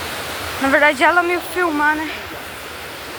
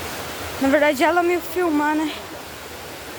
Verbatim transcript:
Na verdade ela me filmar, né?